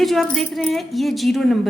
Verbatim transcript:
ये जो आप देख रहे हैं ये जीरो नंबर